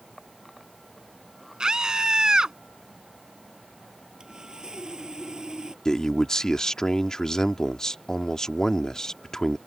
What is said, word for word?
Yet you would see a strange resemblance, almost oneness, between